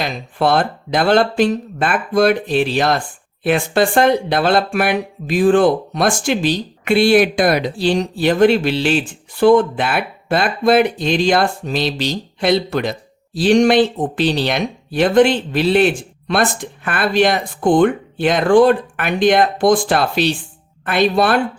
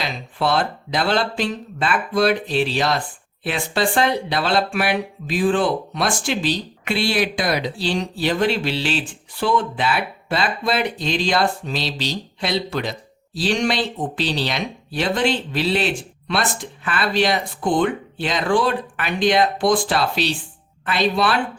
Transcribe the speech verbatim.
for developing backward areas. A special development bureau must be created in every village so that backward areas may be helped. In my opinion, every village must have a school, a road and a post office. I want